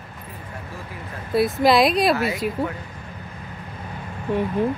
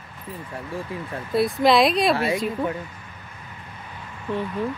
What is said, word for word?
तीन साल दो तीन साल तो इसमें आएंगे अभी चीकू। हम्म